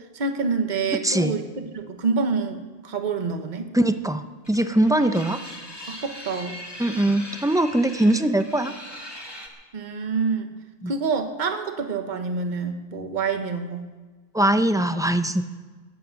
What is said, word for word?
생각했는데 너무 그치? 익숙해지고 금방 가버렸나 보네. 그니까. 이게 금방이더라? 아깝다. 응, 응. 한번 근데 갱신 될 거야. 음, 그거 다른 것도 배워봐 아니면은 뭐 와인 이런 거. 와인, 아, 와인 진짜